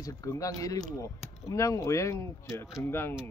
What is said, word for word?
건강 일이구 음양 오행 저 건강